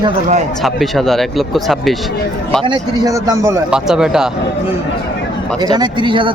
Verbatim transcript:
ছাব্বিশ হাজার, এক লক্ষ ছাব্বিশ। তিরিশ হাজার দাম বলে বাচ্চা বেটা, বাচ্চা তিরিশ হাজার